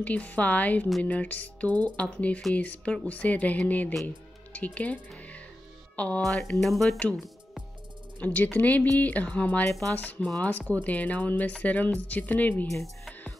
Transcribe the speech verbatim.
पच्चीस मिनट्स तो अपने फेस पर उसे रहने दें, ठीक है। और नंबर टू, जितने भी हमारे पास मास्क होते हैं ना, उनमें सीरम्स जितने भी हैं